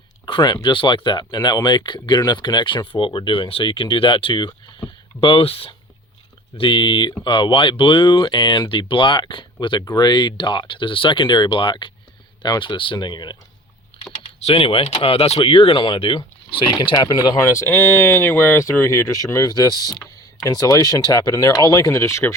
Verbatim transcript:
crimp just like that, and that will make good enough connection for what we're doing. So you can do that to both the uh, white blue and the black with a gray dot. There's a secondary black, that one's for the sending unit. So anyway, uh, that's what you're gonna wanna do. So you can tap into the harness anywhere through here. Just remove this insulation, tap it in there. I'll link in the description